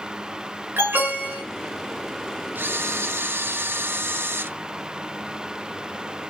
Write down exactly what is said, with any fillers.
(no speech)